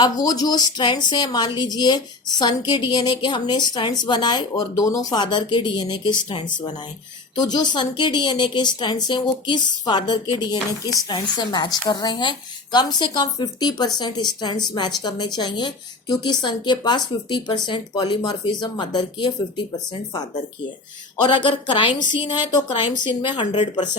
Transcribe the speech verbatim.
अब वो जो स्ट्रैंड्स हैं, मान लीजिए सन के डीएनए के हमने स्ट्रैंड्स बनाए और दोनों फादर के डीएनए के स्ट्रैंड्स बनाए, तो जो सन के डीएनए के स्ट्रैंड्स हैं वो किस फादर के डीएनए के स्ट्रैंड से मैच कर रहे हैं? कम से कम फिफ्टी परसेंट स्ट्रैंड्स मैच करने चाहिए, क्योंकि सन के पास फिफ्टी परसेंट पॉलीमॉर्फिज्म मदर की है, फिफ्टी परसेंट फादर की है। और अगर क्राइम सीन है तो क्राइम सीन में हंड्रेड परसेंट